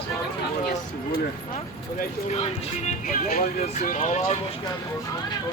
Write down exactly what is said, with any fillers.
Kolay gelsin. Kolay gelsin. Hoş geldiniz.